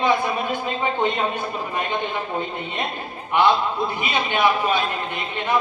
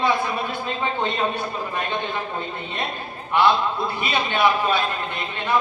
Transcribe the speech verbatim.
समझ में कोई हमने शक्ल बनाएगा तो ऐसा कोई नहीं है, आप खुद ही अपने आप को आईने में देख लेना।